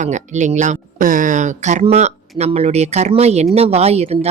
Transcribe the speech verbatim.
இல்லைங்களா? கர்மா, நம்மளுடைய கர்மா என்னவா இருந்தா